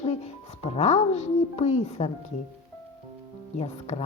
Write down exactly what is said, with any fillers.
справжні писанки. Яскраві